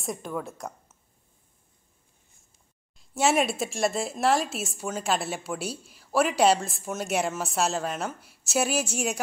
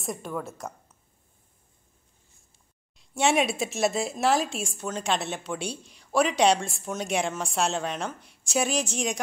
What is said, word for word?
ഇട്ട് കൊടുക്കാം. ഞാൻ എടുത്തിട്ടുള്ളത് നാല് ടീസ്പൂൺ കടലപ്പൊടി, ഒരു ടേബിൾ സ്പൂൺ ഗരം മസാല വേണം, ചെറിയ ജീരകം